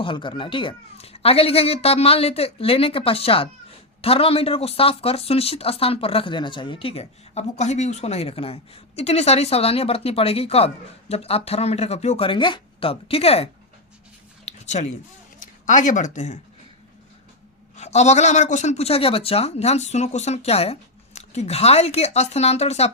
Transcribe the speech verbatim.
हल करना है, ठीक है। आगे लिखेंगे तापमान लेते लेने के पश्चात थर्मामीटर को साफ कर सुनिश्चित स्थान पर रख देना चाहिए, ठीक है। आपको कहीं भी उसको नहीं रखना है। इतनी सारी सावधानियां बरतनी पड़ेगी, कब? जब आप थर्मामीटर का उपयोग करेंगे तब, ठीक है। चलिए आगे बढ़ते हैं। अब अगला हमारा क्वेश्चन पूछा गया बच्चा, ध्यान से सुनो। क्वेश्चन क्या है कि घायल के स्थानांतरण से